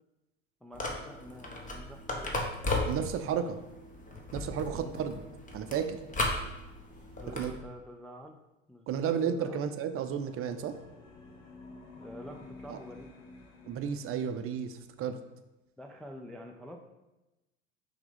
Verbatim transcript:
نفس الحركة نفس الحركة خط طرد انا فاكر كنا كنا بنلعب الانتر كمان ساعتها اظن كمان صح؟ لا كنت بتلعبوا باريس. باريس ايوه باريس افتكرت. دخل يعني خلاص